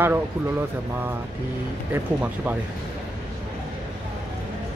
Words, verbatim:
ကတော့အခုလောလောဆယ်မှာဒီ airport မှာဖြစ်ပါတယ်